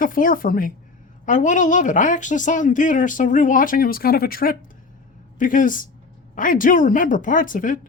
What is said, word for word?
the four for me. I want to love it. I actually saw it in theater, so rewatching it was kind of a trip. Because I do remember parts of it.